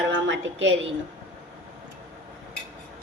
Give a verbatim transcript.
કરવા માટે કેરીનો.